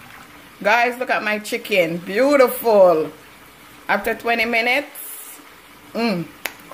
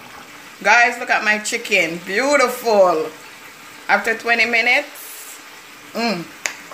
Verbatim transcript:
Guys, look at my chicken. Beautiful. After twenty minutes, mm,